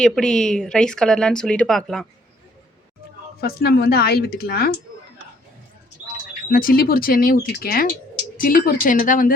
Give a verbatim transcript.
எப்படி ரைஸ் கலர்லான்னு சொல்லிட்டு பார்க்கலாம். ஃபஸ்ட் நம்ம வந்து ஆயில் விட்டுக்கலாம். நான் சில்லி பொரிச்ச எண்ணெயை ஊற்றிருக்கேன். சில்லி பொரிச்ச எண்ணெய் தான் வந்து